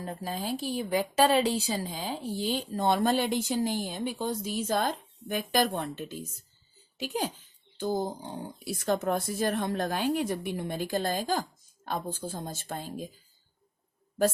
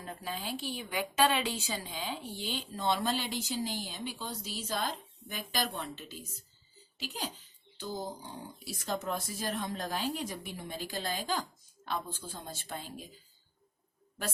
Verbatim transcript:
रखना है कि ये वेक्टर एडिशन है, ये नॉर्मल एडिशन नहीं है, because these are vector quantities. ठीक है, तो इसका प्रोसीजर हम लगाएंगे जब भी न्यूमेरिकल आएगा, आप उसको समझ पाएंगे।